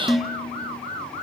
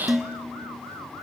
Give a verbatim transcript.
(no speech)